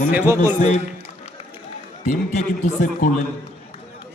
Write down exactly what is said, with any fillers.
সেভও করলেন, টিমকে কিন্তু সেভ করলেন।